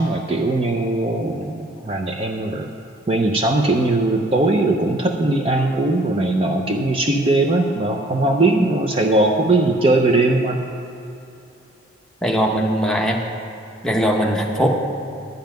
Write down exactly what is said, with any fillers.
mà kiểu như mà nhà em quen nhịp sống kiểu như tối rồi cũng thích đi ăn uống rồi này nọ kiểu như xuyên đêm á, mà không không biết Sài Gòn có cái gì chơi về đêm không anh? Sài Gòn mình mà em, Sài Gòn mình hạnh phúc,